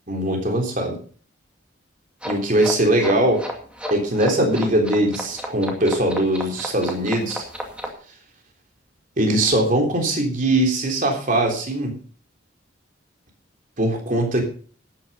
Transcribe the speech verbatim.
muito avançado. E o que vai ser legal é que nessa briga deles com o pessoal dos Estados Unidos, eles só vão conseguir se safar assim por conta